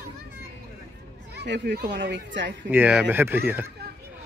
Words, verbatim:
Maybe we come on a weekday. We yeah, maybe, yeah.